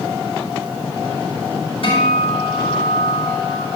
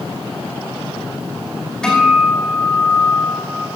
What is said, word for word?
(no speech)